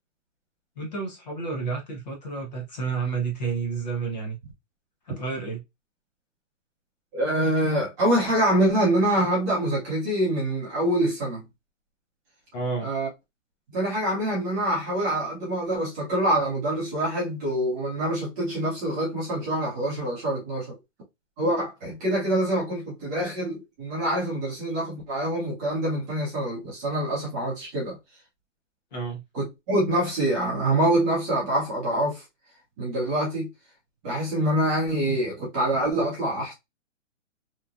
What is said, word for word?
وانت واصحاب لو رجعت الفترة بتاعت الثانوية العامة دي تاني بالزمن يعني هتغير ايه؟ آه، أول حاجة أعملها إن أنا هبدأ مذاكرتي من أول السنة. اه. آه، تاني حاجة أعملها إن أنا أحاول على قد ما أقدر أستقر على مدرس واحد وإن أنا ما شتتش نفسي لغاية مثلا شهر حداشر أو شهر اتناشر. هو كده كده لازم أكون كنت داخل إن أنا عارف المدرسين اللي آخد معاهم والكلام ده من تانية ثانوي، بس أنا للأسف ما عملتش كده. اه. كنت هموت نفسي، يعني هموت نفسي أضعاف أضعاف من دلوقتي، بحيث إن أنا يعني كنت على الأقل أطلع